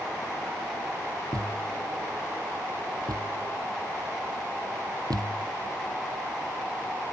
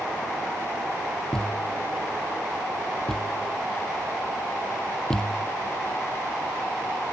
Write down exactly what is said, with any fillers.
(no speech)